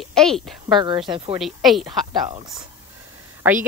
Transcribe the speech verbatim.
forty-eight burgers and forty-eight hot dogs. Are you